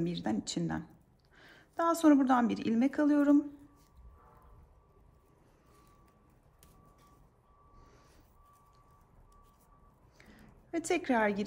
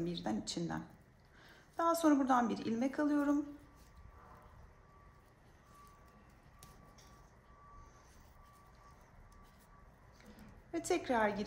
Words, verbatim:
birden içinden. Daha sonra buradan bir ilmek alıyorum. Ve tekrar